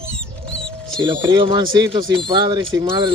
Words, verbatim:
Si los crío mancitos, sin padre, sin madre,